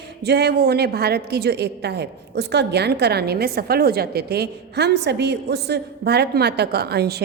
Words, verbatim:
जो है वो उन्हें भारत की जो एकता है उसका ज्ञान कराने में सफल हो जाते थे। हम सभी उस भारत माता का अंश हैं।